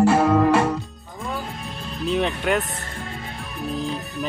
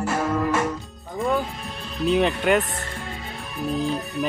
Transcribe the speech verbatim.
new actress